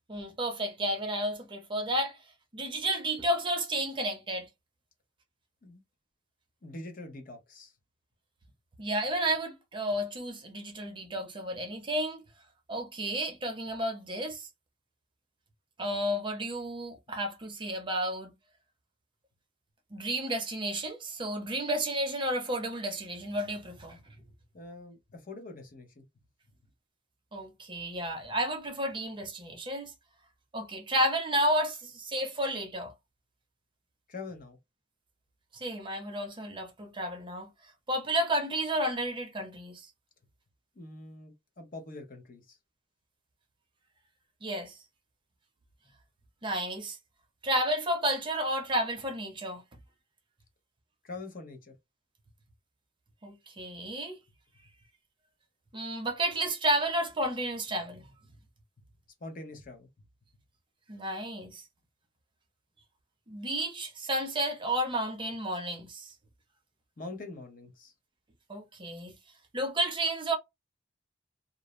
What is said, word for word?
Hmm, perfect. Yeah, even I also prefer that. Digital detox or staying connected? Digital detox. Yeah, even I would uh, choose digital detox over anything. Okay, talking about this, uh, what do you have to say about dream destinations? So, dream destination or affordable destination? What do you prefer? Um, affordable destination. Okay, yeah, I would prefer dream destinations. Okay, travel now or s- save for later? Travel now. Same, I would also love to travel now. Popular countries or underrated countries? Mm, uh, popular countries. Yes, nice. Travel for culture or travel for nature? Travel for nature. Okay. Mm, bucket list travel or spontaneous travel? Spontaneous travel. Nice. Beach, sunset, or mountain mornings? Mountain mornings. Okay. Local trains or